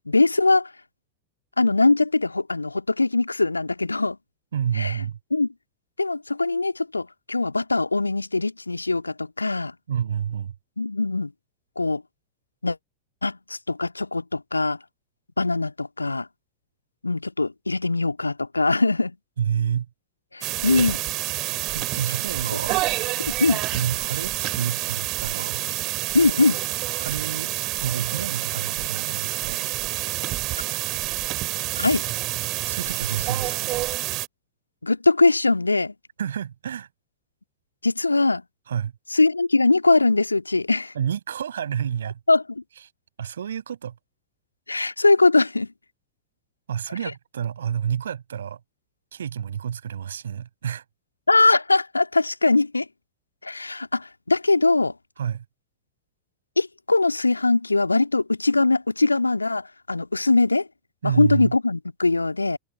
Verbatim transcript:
ベースは、あの、なんちゃってて、ほあの、ホットケーキミックスなんだけど、うんうんうん。うん。でもそこにね、ちょっと今日はバターを多めにしてリッチにしようかとか、うんうんうん。うんうんうん、こう、ナナッツとかチョコとか、バナナとか、うん、ちょっと入れてみようかとか。ええ。うん。例えば、うん。そのカレー作るってなったら、うんうん。カレーもいきなり作るってなるんですか？はい。そういう時どうするんですか？グッドクエスチョンで、実ははい。炊飯器がにこあるんです、うち。あ、にこあるんや。あ、そういうこと。そういうこと。あ、それやったら、あ、でもにこやったら、ケーキもにこ作れますしね。ああ、確かに。あ、だけど、はい。いっこの炊飯器は割と内釜内釜が、あの、薄めで、ま、ほんとにうん。ご飯炊く用で